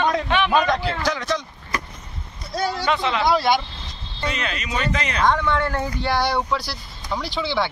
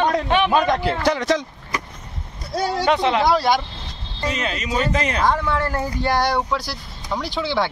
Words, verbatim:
मर जाके चल चल यार, नहीं है ये मोहित नहीं है, हार मारे नहीं दिया है, ऊपर से हमने छोड़ के भाग